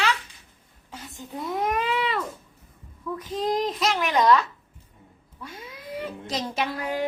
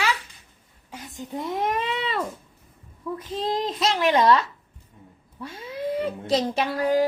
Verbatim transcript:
เสร็จแล้วโอเคแห้งเลยเหรอว้าวเก่งจังเลย